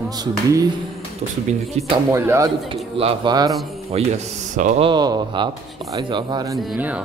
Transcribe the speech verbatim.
Vamos subir. Tô subindo aqui, tá molhado, porque lavaram. Olha só, rapaz, ó a varandinha, ó.